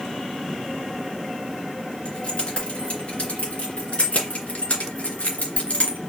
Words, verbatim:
(no speech)